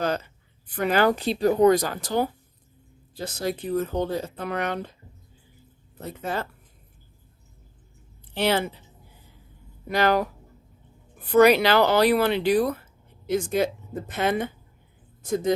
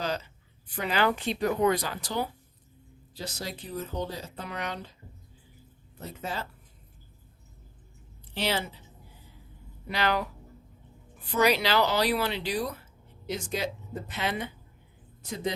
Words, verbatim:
But for now, keep it horizontal, just like you would hold it a thumb around, like that. And now, for right now, all you want to do is get the pen to this